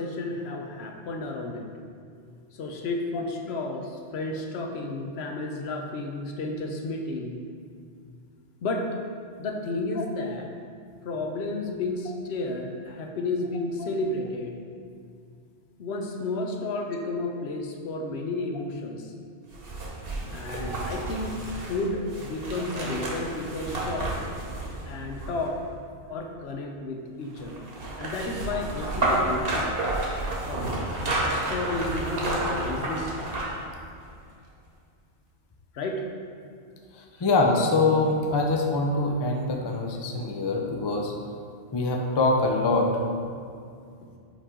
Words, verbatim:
conversation have happened around it. So street food stalls, friends talking, families laughing, strangers meeting. But the thing is that problems being shared, happiness being celebrated. One small stall become a place for many emotions. And I think food becomes a reason people talk and talk or connect with each other. And that is why basically uh, stall is exist, right? Yeah, so I just want to end the conversation here because we have talked a lot